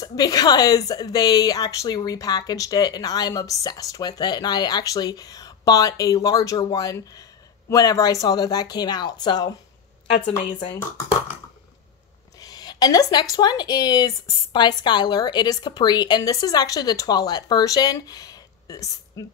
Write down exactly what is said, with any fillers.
because they actually repackaged it and I'm obsessed with it. And I actually bought a larger one whenever I saw that that came out. So that's amazing. And this next one is by Skylar. It is Capri, and this is actually the toilette version.